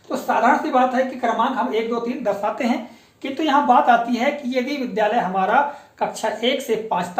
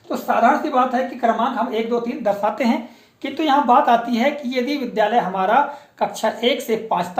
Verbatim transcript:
तो साधारण सी बात है कि क्रमांक हम एक दो तीन दर्शाते हैं, किंतु यहाँ बात आती है कि यदि विद्यालय हमारा कक्षा एक से पांच तक